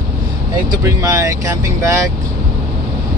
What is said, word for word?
I need to bring my camping bag.